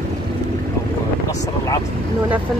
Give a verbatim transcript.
أو قصر العقل. هنا في